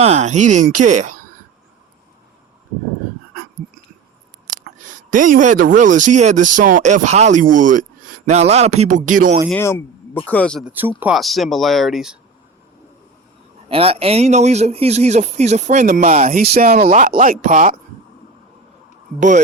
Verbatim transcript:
fine. He didn't care. Then you had the realest. He had the song F Hollywood. Now a lot of people get on him because of the Tupac similarities. And I and you know he's a he's he's a he's a friend of mine. He sound a lot like Pac, but